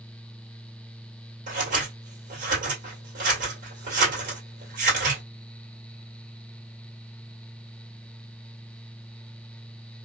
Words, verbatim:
(no speech)